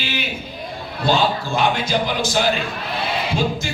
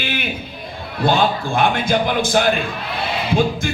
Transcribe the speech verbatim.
వాక్కు ఆమె చెప్పాలి ఒకసారి.